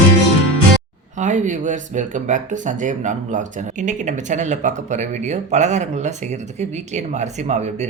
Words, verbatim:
Hi viewers, welcome back to சஞ்சயம் நானும் vlog channel. இன்றைக்கி நம்ம சேனலில் பார்க்க போகிற வீடியோ பலகாரங்கள்லாம் செய்கிறதுக்கு வீட்லேயே நம்ம அரிசி மாவு எப்படி